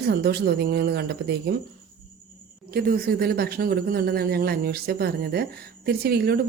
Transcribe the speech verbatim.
സന്തോഷം തോന്നി ഇങ്ങനെയൊന്ന് കണ്ടപ്പോഴത്തേക്കും. മിക്ക ദിവസവും ഇതുപോലെ ഭക്ഷണം കൊടുക്കുന്നുണ്ടെന്നാണ് ഞങ്ങൾ അന്വേഷിച്ച് പറഞ്ഞത്. തിരിച്ച് വീട്ടിലോട്ട്